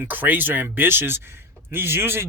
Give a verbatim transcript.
crazy or ambitious. He's using